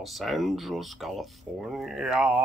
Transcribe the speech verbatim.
Los Angeles, California.